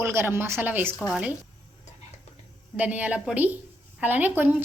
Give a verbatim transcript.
గరం మసాలా వేసుకోవాలి, ధనియాల పొడి, అలానే కొంచెం